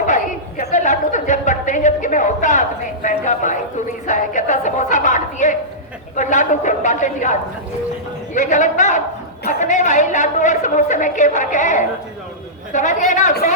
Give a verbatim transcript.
भाई कहता लाडू तो जब पड़ते हैं जबकि मैं होता हाथ में। मैं कहा भाई तू भी सा है। कहता समोसा बांट दिए पर लाडू खुद बांटे जी हाथ में। ये गलत बात। अपने भाई लाडू और समोसे में क्या फर्क है, समझिए ना।